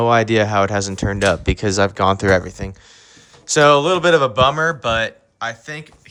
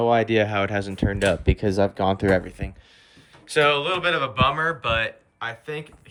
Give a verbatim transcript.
No idea how it hasn't turned up because I've gone through everything. So a little bit of a bummer, but I think